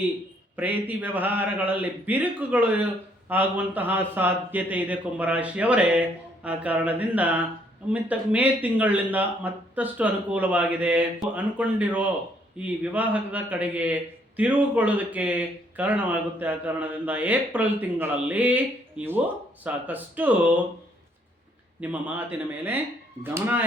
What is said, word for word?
ಪ್ರೀತಿ ವ್ಯವಹಾರಗಳಲ್ಲಿ ಬಿರುಕುಗಳು ಆಗುವಂತಹ ಸಾಧ್ಯತೆ ಇದೆ ಕುಂಭರಾಶಿಯವರೇ. ಆ ಕಾರಣದಿಂದ ಮಿತ್ತ ಮೇ ತಿಂಗಳಿಂದ ಮತ್ತಷ್ಟು ಅನುಕೂಲವಾಗಿದೆ. ಅನ್ಕೊಂಡಿರೋ ಈ ವಿವಾಹದ ಕಡೆಗೆ ತಿರುವುಕೊಳ್ಳೋದಕ್ಕೆ ಕಾರಣವಾಗುತ್ತೆ. ಆ ಕಾರಣದಿಂದ ಏಪ್ರಿಲ್ ತಿಂಗಳಲ್ಲಿ ನೀವು ಸಾಕಷ್ಟು ನಿಮ್ಮ ಮಾತಿನ ಮೇಲೆ ಗಮನ